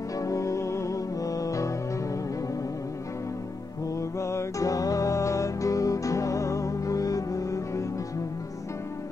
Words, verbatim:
For our God will come with a vengeance.